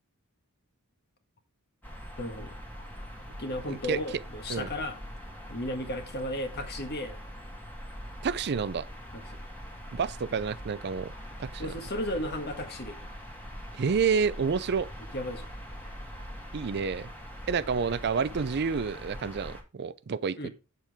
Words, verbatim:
でも沖縄本島の下から、うん、南から北までタクシーで。タクシーなんだ。バスとかじゃなくてなんかもうタクシー。それぞれの班がタクシーで。へえ、面白い。やばいでしょ。いいね。え、なんかもうなんか割と自由な感じなの。こうどこ行く、うん